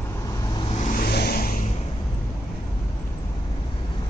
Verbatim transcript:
(no speech)